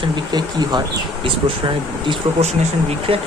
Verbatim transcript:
বিক্রিয়া কি হয়? ডিসপ্রপোর্শনেশন বিক্রিয়া